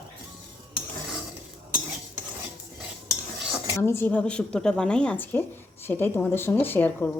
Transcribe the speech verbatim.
আমি যেভাবে শুক্তোটা বানাই আজকে সেটাই তোমাদের সঙ্গে শেয়ার করব।